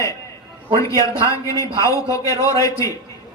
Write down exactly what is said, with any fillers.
उनकी अर्धांगिनी भावुक होकर रो रही थी।